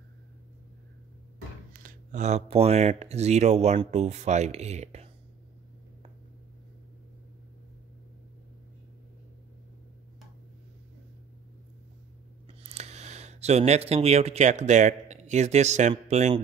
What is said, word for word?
uh, zero point zero one two five eight. So next thing we have to check that is this sampling